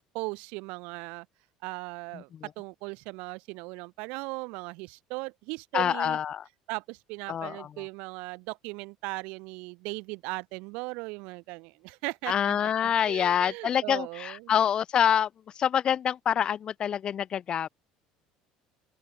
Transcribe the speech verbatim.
post yung mga, ah, Mm. patungkol sa mga sinaunang panahon, mga histo history, Oo. tapos pinapanood ko Oo. yung mga dokumentaryo ni David Attenborough, yung mga gano'n. Ah, 'yan. Talagang Oo. oo, sa sa magandang paraan mo talaga nagagamit.